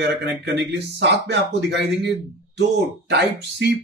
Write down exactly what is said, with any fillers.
Connect करने के लिए। साथ में आपको दिखाई देंगे दो टाइप सी